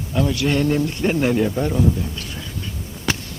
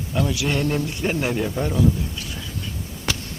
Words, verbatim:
Ama cehennemlikler ne yapar onu ben bilmiyorum.